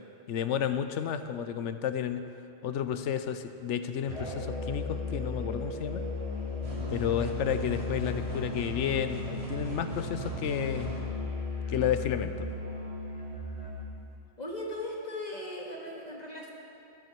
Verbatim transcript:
y demoran mucho más, como te comentaba, tienen otro proceso, de hecho tienen procesos químicos que no me acuerdo cómo se llaman, pero es para que después la textura quede bien, tienen más procesos que, que la de filamento.